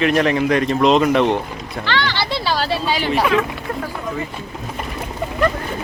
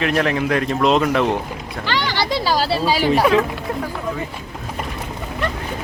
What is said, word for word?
കഴിഞ്ഞാൽ എന്തായിരിക്കും ബ്ലോഗ് ഉണ്ടാവുമോ?